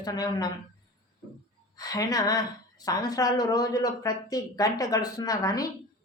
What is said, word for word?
చేస్తూనే ఉన్నాం. అయినా సంవత్సరాలు రోజులు ప్రతి గంట గడుస్తున్నా కానీ